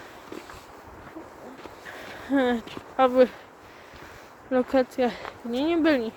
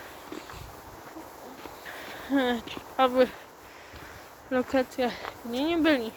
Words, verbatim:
Ciekawy lokacja nie, nie byli.